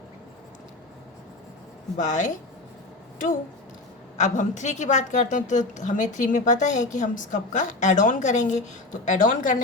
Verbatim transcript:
By two. अब हम three की बात करते हैं तो हमें थ्री में पता है कि हम कब का एड ऑन करेंगे, तो एड ऑन करने